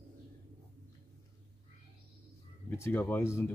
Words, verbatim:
Witzigerweise sind